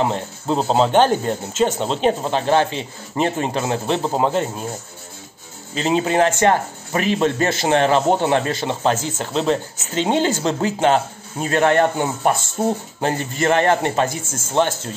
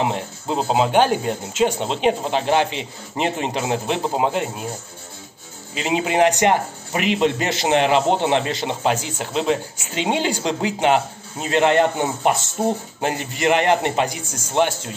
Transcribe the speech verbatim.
Вы бы помогали бедным? Честно, вот нет фотографий, нету интернета. Вы бы помогали? Нет. Или не принося прибыль, бешеная работа на бешеных позициях, вы бы стремились бы быть на невероятном посту, на невероятной позиции с властью?